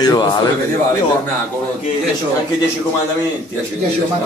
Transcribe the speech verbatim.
Medievale. Medievale, invernacolo, anche dieci comandamenti.